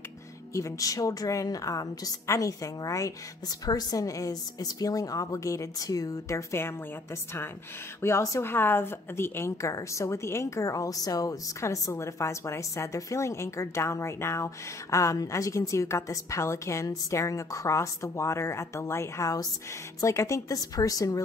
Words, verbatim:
even children, um, just anything, right? This person is, is feeling obligated to their family at this time. We also have the anchor. So with the anchor also, this kind of solidifies what I said. They're feeling anchored down right now. Um, as you can see, we've got this pelican staring across the water at the lighthouse. It's like, I think this person really